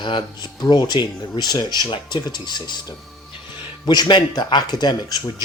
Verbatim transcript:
had brought in the research selectivity system, which meant that academics were